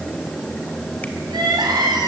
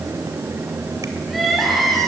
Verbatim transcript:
(no speech)